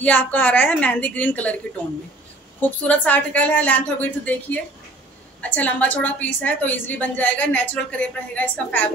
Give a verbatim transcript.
ये आपका आ रहा है मेहंदी ग्रीन कलर के टोन में। खूबसूरत सा आर्टिकल है। लेंथ और विड्थ देखिए, अच्छा लंबा चौड़ा पीस है तो इजीली बन जाएगा। नेचुरल करेप रहेगा इसका फैब्रिक।